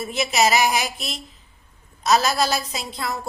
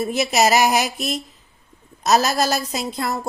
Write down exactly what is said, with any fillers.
ये कह रहा है कि अलग अलग संख्याओं को